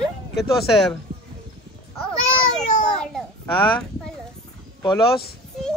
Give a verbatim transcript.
¿Qué tú vas a hacer? Oh, ¿ah? ¿Polos? Sí.